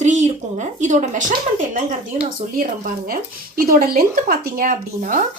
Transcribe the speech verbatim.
Three இருக்குங்க. இதோட measurement என்னங்கிறதையும் நான் சொல்லிடுறேன் பாருங்க. இதோட லென்த் பார்த்தீங்க அப்படின்னா